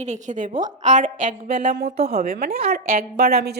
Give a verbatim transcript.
রেখে দেব। আর এক বেলা মতো হবে, মানে আর একবার আমি